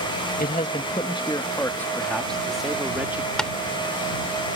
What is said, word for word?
It has been put into your hearts, perhaps, to save a wretched